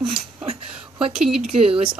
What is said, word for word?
what can you do? It's